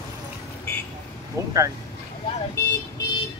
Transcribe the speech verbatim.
bốn cây.